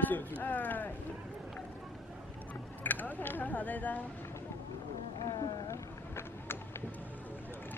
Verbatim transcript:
二一 ，OK， 很好，这张，嗯。